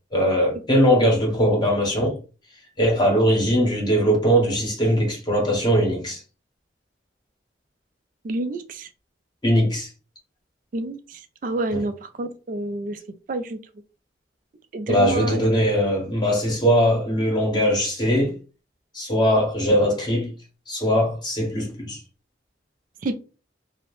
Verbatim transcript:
euh, tel langage de programmation est à l'origine du développement du système d'exploitation Unix. L'Unix? Unix. Unix? Ah ouais, non, par contre, euh, je sais pas du tout. Bah, je vais te Donne-moi. donner, euh, bah, c'est soit le langage C, soit JavaScript, soit C++. C'est